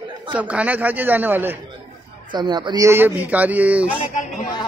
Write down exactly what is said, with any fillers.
सब खाना खा के जाने वाले सब यहाँ पर। ये ये भिखारी है।